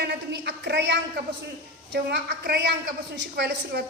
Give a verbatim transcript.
तुम्ही अकरा या अंकापासून जेव्हा अकरा या अंकापासून शिकवायला सुरुवात